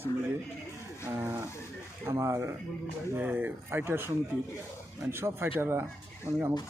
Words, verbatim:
সঙ্গে আমার যে ফাইটার সমিতি মানে সব ফাইটাররা মানে আমাকে